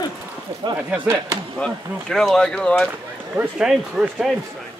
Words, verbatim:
How's that? Get out of the way, get out of the way. First James, first James.